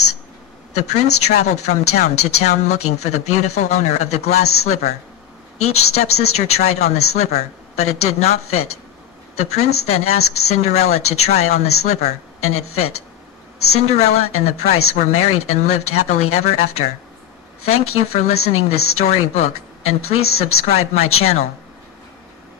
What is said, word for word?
The prince traveled from town to town looking for the beautiful owner of the glass slipper. Each stepsister tried on the slipper, but it did not fit. The prince then asked Cinderella to try on the slipper, and it fit. Cinderella and the prince were married and lived happily ever after. Thank you for listening this storybook, and please subscribe my channel.